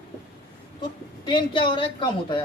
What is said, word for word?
तो टेन क्या हो रहा है, कम होता है।